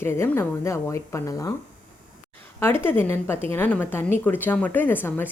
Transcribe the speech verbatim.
நம்ம வந்து அவாய்ட் பண்ணலாம். அடுத்தது என்னன்னு பார்த்தீங்கன்னா, நம்ம தண்ணி குடித்தா மட்டும் இந்த சம்மர்